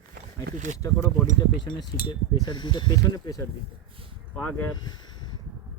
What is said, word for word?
একটু চেষ্টা করো বডিটা পেছনের সিটে প্রেসার দিতে, পেছনে প্রেসার দিতে, পা গ্যাপ,